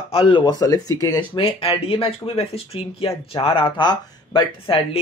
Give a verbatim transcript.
अल वसल F C के against में, and ये मैच को भी वैसे स्ट्रीम किया जा रहा था बट सैडली